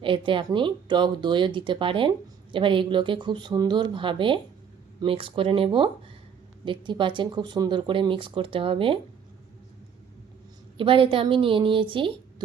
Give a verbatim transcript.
এতে আপনি টক দইও দিতে পারেন। এবার এগুলোকে খুব সুন্দরভাবে মিক্স করে নেব। দেখতে পাচ্ছেন খুব সুন্দর করে মিক্স করতে হবে। এবার এতে আমি নিয়ে নিয়েছি